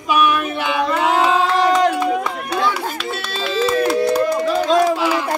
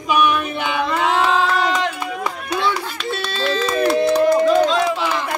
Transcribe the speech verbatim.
Panglalan Gunski.